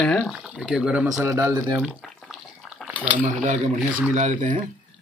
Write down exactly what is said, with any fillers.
हैं। देखिए गरम मसाला डाल देते हैं हम। गरम मसाला डाल के बढ़िया से मिला देते हैं।